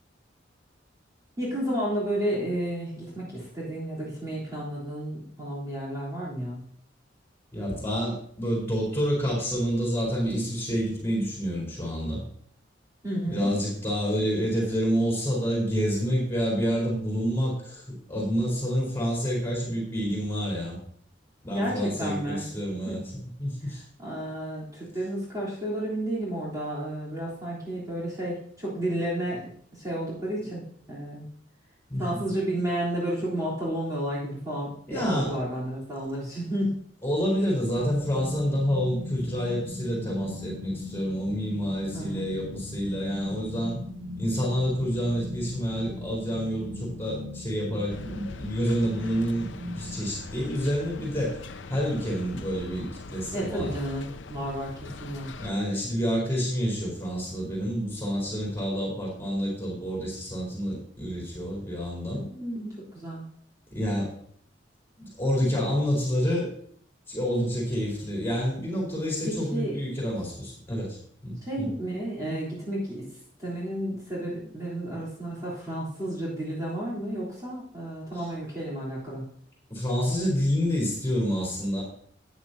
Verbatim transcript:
Yakın zamanda böyle e, gitmek istediğin ya da gitmeyi planladığın falan bir yerler var mı ya? Ya ben böyle doktora kapsamında zaten bir İsviçre'ye gitmeyi düşünüyorum şu anda. Hı hı. Birazcık daha öyle hedeflerim olsa da gezmek veya bir yerde bulunmak adına sanırım Fransa'ya karşı büyük bir ilgim var ya. Ben Fransa'ya Gerçekten gitmek mi? istiyorum, evet. Aa, Türklerin nasıl karşılıyorlar emin değilim orada. Ee, Biraz sanki böyle şey çok dillerine şey oldukları için e, Fransızca bilmeyenle böyle çok muhatap olmuyorlar gibi falan bir algı Ya var bende mesela onlar için. olabilir de zaten Fransa'nın daha o kültürel yapısıyla temas etmek istiyorum. O mimarisiyle, Aha. yapısıyla, yani o yüzden insanlarla kuracağım etkileşim veya alacağım yolu çok da şey yaparak göz önünde bulunduğum bir çeşit değil. Üzerine bir de her ülkenin böyle bir kitlesi Evet tabii var. canım. Var var kesin var. Yani işte bir arkadaşım yaşıyor Fransa'da benim. Bu sanatçıların kaldığı apartmanda kalıp orada işte sanatını üretiyor bir yandan. Hmm, çok güzel. Yani oradaki anlatıları oldukça keyifli. Yani bir noktada işte çok büyük bir Peki ülkeden bahsediyorsun. Evet. şey mi e, gitmek istemenin sebeplerinin arasında mesela Fransızca dili de var mı yoksa e, tamamen ülkeyle mi alakalı? Fransızca dilini de istiyorum aslında.